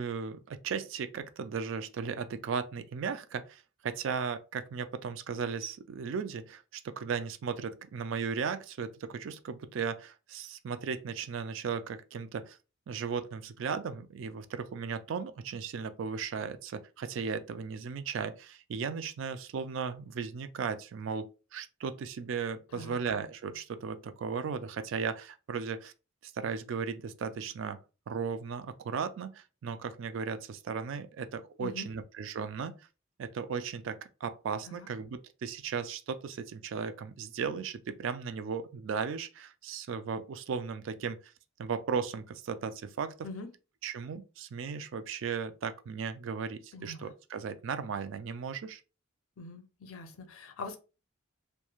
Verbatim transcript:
Э, отчасти как-то даже, что ли, адекватно и мягко. Хотя, как мне потом сказали с люди, что когда они смотрят к на мою реакцию, это такое чувство, как будто я смотреть начинаю на человека каким-то животным взглядом. И, во-вторых, у меня тон очень сильно повышается, хотя я этого не замечаю. И я начинаю словно возникать, мол, что ты себе Так. позволяешь? Вот что-то вот такого рода. Хотя я вроде стараюсь говорить достаточно ровно, аккуратно, но, как мне говорят со стороны, это очень Мгм. напряженно, это очень так опасно, Так. как будто ты сейчас что-то с этим человеком сделаешь, и ты прям на него давишь с во условным таким вопросом констатации фактов: Мгм. "Почему смеешь вообще так мне говорить? Ты Понимаю. что, сказать нормально не можешь?" Мгм. Ясно. А вот